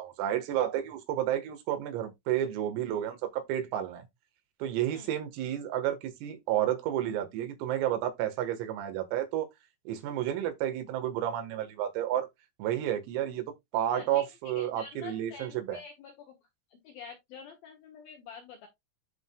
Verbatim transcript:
हूँ, जाहिर सी बात है कि उसको पता है कि उसको अपने घर पे जो भी लोग हैं उन सबका पेट पालना है। तो यही हुँ। सेम चीज अगर किसी औरत को बोली जाती है कि तुम्हें क्या पता पैसा कैसे कमाया जाता है, तो इसमें मुझे नहीं लगता है कि इतना कोई बुरा मानने वाली बात है। और वही है कि यार ये तो हाँ, पार्ट नहीं ऑफ ठीक है, आपकी जनरल सेंस रिलेशनशिप में है। एक मेरे को ठीक है, जनरल सेंस में मैं भी एक बात बता